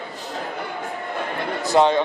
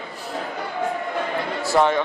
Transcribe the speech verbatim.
So